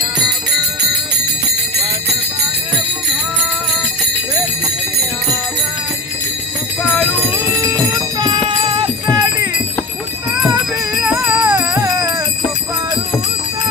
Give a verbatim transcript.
(no speech)